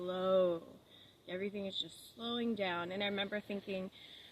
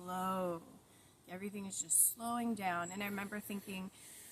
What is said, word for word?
slow. Everything is just slowing down. And I remember thinking,